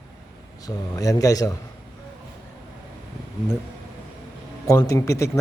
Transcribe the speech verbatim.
So, ayan guys, oh. Konting pitik na